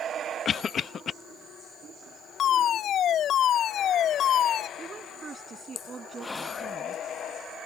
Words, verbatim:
We went first to see old Jacob's dad.